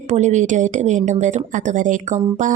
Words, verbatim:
പൊളി വീഡിയോ ആയിട്ട് വീണ്ടും വരും. അതുവരേക്കും ബൈ.